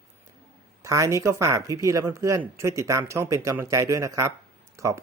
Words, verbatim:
ท้ายนี้ก็ฝากพี่ๆและเพื่อนๆช่วยติดตามช่องเป็นกำลังใจด้วยนะครับขอบ